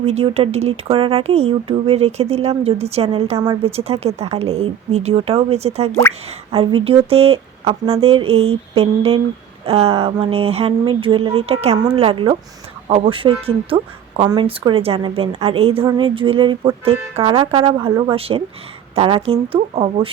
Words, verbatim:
ভিডিওটা ডিলিট করার আগে ইউটিউবে রেখে দিলাম, যদি চ্যানেলটা আমার বেঁচে থাকে তাহলে এই ভিডিওটাও বেঁচে থাকবে। আর ভিডিওতে আপনাদের এই পেন্ডেন্ট মানে হ্যান্ডমেড জুয়েলারিটা কেমন লাগলো অবশ্যই কিন্তু কমেন্টস করে জানাবেন। আর এই ধরনের জুয়েলারি পরতে কারা কারা ভালোবাসেন তারা কিন্তু অবশ্যই